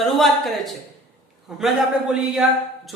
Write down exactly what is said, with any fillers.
શરૂઆત કરે છે. હમણાં જ આપણે બોલી ગયા